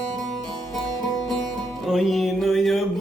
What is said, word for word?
Aynaya